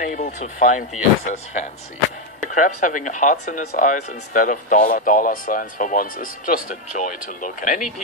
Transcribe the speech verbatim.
able to find the S S Fancy. The crab's having hearts in his eyes instead of dollar dollar signs for once is just a joy to look at. Many people